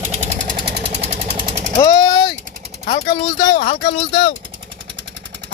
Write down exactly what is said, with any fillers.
ওই হালকা লুজ দাও, হালকা লুজ দাও।